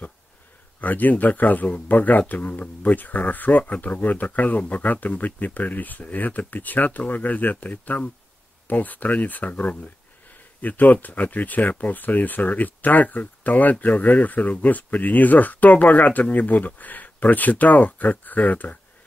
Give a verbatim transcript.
Один доказывал, богатым быть хорошо, а другой доказывал, богатым быть неприлично. И это печатала газета, и там полстраницы огромные. И тот, отвечая полстраницы, и так талантливо говорил, что, Господи, ни за что богатым не буду. Прочитал, как это,